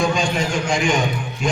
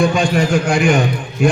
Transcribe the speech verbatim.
जोपासण्याचं कार्य